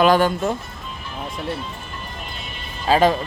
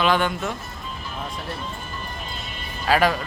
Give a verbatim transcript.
আলাদা তো একটা